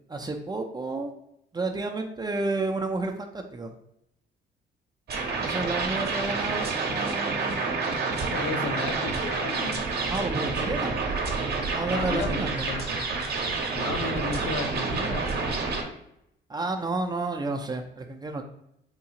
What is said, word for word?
hace poco, relativamente, una mujer fantástica. Esa es la única que ha ganado. Ah, porque es chilena. Hablando de la misma. Ah, no, no, yo no sé. Argentina no.